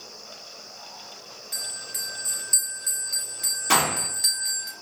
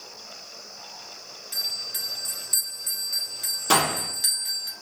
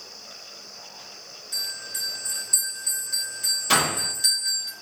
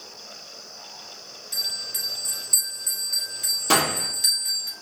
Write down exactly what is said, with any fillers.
(no speech)